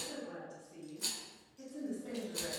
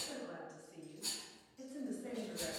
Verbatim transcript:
So glad to see you. It's in the same direction.